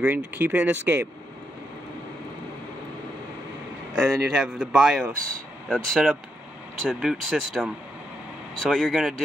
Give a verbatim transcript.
We're going to keep it in escape. And then you'd have the BIOS. That's set up to boot system. So what you're going to do